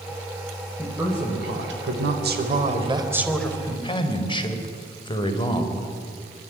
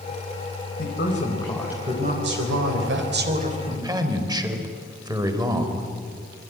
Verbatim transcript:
The earthen pot could not survive that sort of companionship very long.